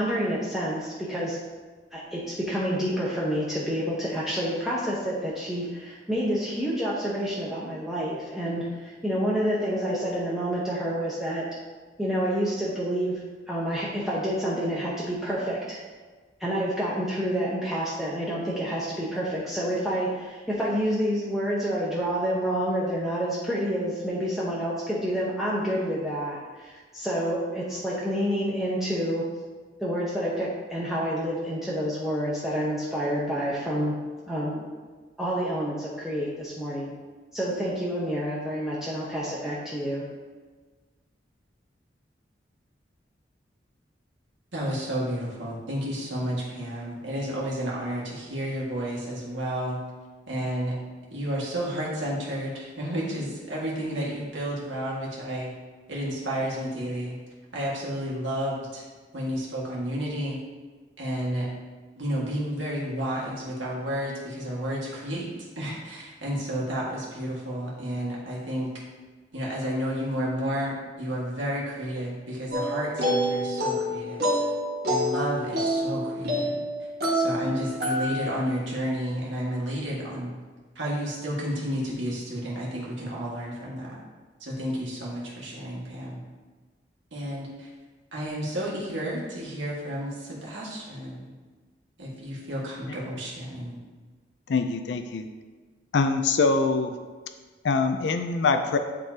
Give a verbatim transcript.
pondering it since, because it's becoming deeper for me to be able to actually process it, that she made this huge observation about my life. And, you know, one of the things I said in the moment to her was that, you know, I used to believe um, I, if I did something, it had to be perfect. And I've gotten through that and past that, and I don't think it has to be perfect. So if I if I use these words or I draw them wrong or they're not as pretty as maybe someone else could do them, I'm good with that. So it's like leaning into the words that I pick and how I live into those words that I'm inspired by from um, all the elements of Create this morning. So thank you, Amira, very much, and I'll pass it back to you. That was so beautiful. Thank you so much, Pam. It is always an honor to hear your voice as well. And you are so heart-centered, which is everything that you build around, which I, it inspires me daily. I absolutely loved when you spoke on unity and, you know, being very wise with our words, because our words create. And so that was beautiful. And I think, you know, as I know you more and more, you are very creative, because the heart center is so creative. And love is so creative. So I'm just elated on your journey, and I'm elated on how you still continue to be a student. I think we can all learn from that. So thank you so much for sharing, Pam. And I am so eager to hear from Sebastian, if you feel comfortable sharing. Thank you, thank you. Um, so um, in my pre